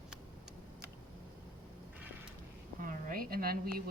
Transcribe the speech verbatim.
All right, and then we